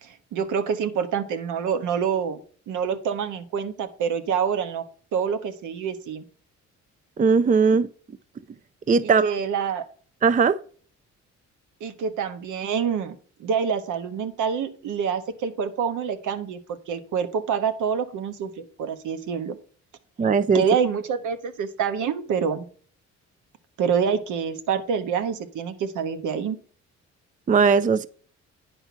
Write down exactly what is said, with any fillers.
Yo creo que es importante, no lo, no lo, no lo toman en cuenta, pero ya ahora en lo- todo lo que se vive, sí. Ujú. Y Y tam, que la, ajá. y que también ya, y la salud mental le hace que el cuerpo a uno le cambie, porque el cuerpo paga todo lo que uno sufre, por así decirlo. Ay, sí, Que de sí. ahí muchas veces está bien, pero, pero de ahí que es parte del viaje y se tiene que salir de ahí. Ma, eso sí.